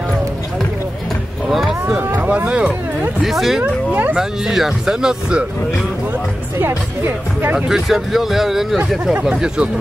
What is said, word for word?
Allah nasılsın? Ne var ne yok? İyisin? Ben iyiyim. Sen nasılsın? Gel, gel. Türkçe biliyorsun ya, öğreniyor. Geç ablam, geç otur.